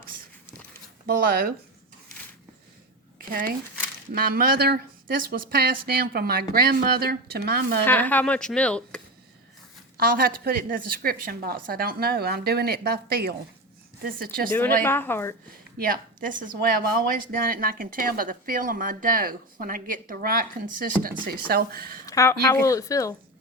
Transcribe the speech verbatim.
below. Okay. My mother, this was passed down from my grandmother to my mother. How, how much milk? I'll have to put it in the description box. I don't know. I'm doing it by feel. This is just doing the way, it by heart. Yep. This is the way I've always done it, and I can tell by the feel of my dough when I get the right consistency. So, how how can, will it feel?